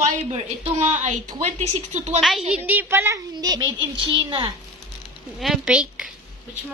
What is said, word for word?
fiber. Ito nga ay twenty-six to twenty-seven. Ay, hindi pala. Hindi. Made in China. Uh, fake. Which